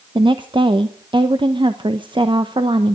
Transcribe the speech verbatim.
The next day, Edward and Humphrey set off for Lymington.